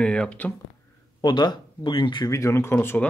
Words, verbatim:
yaptım. O da bugünkü videonun konusu olan